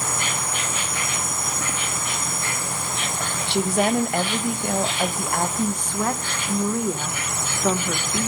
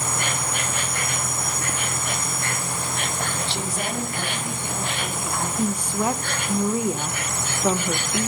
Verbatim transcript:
To examine every detail of the Athens swept Maria from her feet